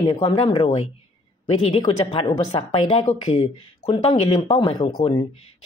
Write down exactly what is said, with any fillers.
ในความร่ำรวยวิธีที่คุณจะผ่านอุปสรรคไปได้ก็คือคุณต้องอย่าลืมเป้าหมายของคุณ